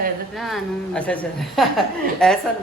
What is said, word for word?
अच्छा अच्छा ऐसा